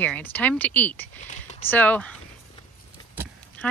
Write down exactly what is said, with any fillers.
Here, it's time to eat. So